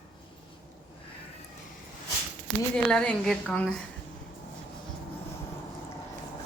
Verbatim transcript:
மீதி எல்லாரும் எங்கே இருக்காங்க?